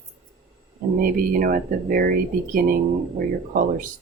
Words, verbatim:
And maybe, you know, at the very beginning where your collar